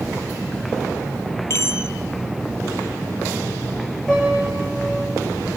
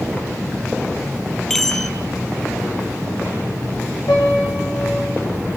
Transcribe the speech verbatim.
(no speech)